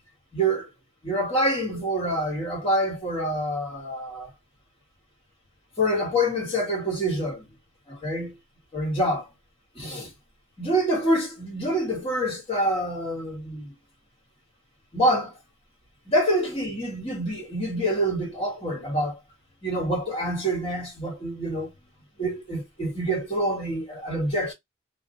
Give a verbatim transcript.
You're you're applying for uh, you're applying for uh, for an appointment setter position, okay, for a job. During the first during the first um month, definitely you'd, you'd be you'd be a little bit awkward about you know what to answer next, what to you know if if, if you get thrown a an objection.